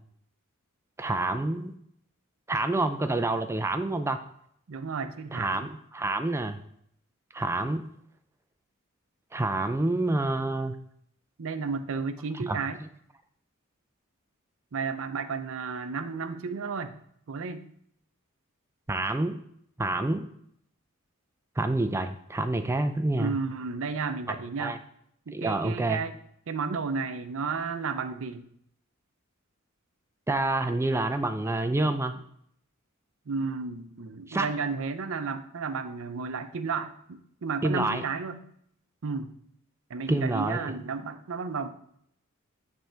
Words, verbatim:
Thảm. Thảm đúng không? Cái từ đầu là từ thảm đúng không ta? Đúng rồi chứ. Thảm, thảm nè. Thảm. Thảm uh... đây là một từ với chín chữ cái. Vậy là bạn bạn còn năm năm chữ nữa thôi. Cố lên. Thảm, thảm. Thảm gì trời? Thảm này khá thích nha. Ừ, đây nha, mình gợi ý nha. Cái, rồi, ok. Cái, cái món đồ này nó là bằng gì? Ta hình như là nó bằng uh, nhôm hả? Ừ, gần gần thế, nó là làm nó là bằng ngồi lại kim loại, nhưng mà có năm chữ cái luôn. Ừ. Để mình kim loại. Nó nó bắt vào